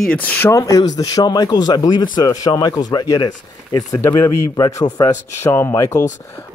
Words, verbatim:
It's Shawn. It was the Shawn Michaels. I believe it's the Shawn Michaels. Yeah, it is. It's the W W E Retro Fest Shawn Michaels.